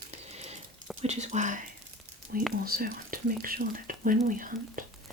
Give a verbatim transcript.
which is why we also want to make sure that when we hunt,